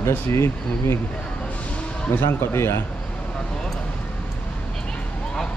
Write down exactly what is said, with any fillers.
Ada sih, tapi masangkot ya.